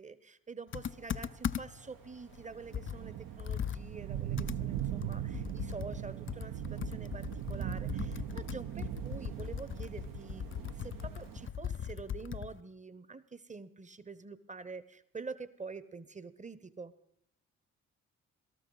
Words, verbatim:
E vedo questi ragazzi un po' assopiti da quelle che sono le tecnologie, da quelle che sono insomma i social, tutta una situazione particolare. Ragion per cui volevo chiederti se proprio ci fossero dei modi mh, anche semplici per sviluppare quello che poi è il pensiero critico.